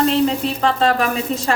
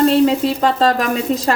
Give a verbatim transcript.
এই মেথি পাতা বা মেথি শাক